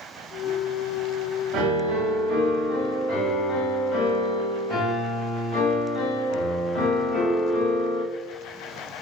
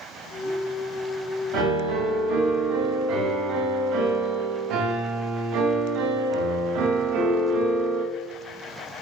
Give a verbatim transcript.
(no speech)